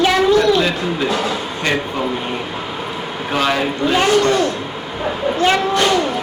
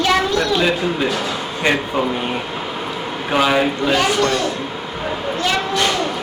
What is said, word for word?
Yummy. A little bit head for me. Guide less spicy. Yummy.